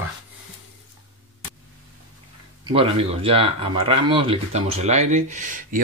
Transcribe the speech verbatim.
Bueno amigos, ya amarramos, le quitamos el aire y